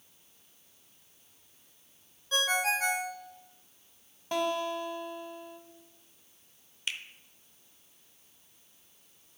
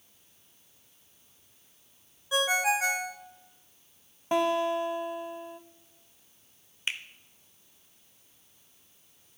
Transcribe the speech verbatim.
(no speech)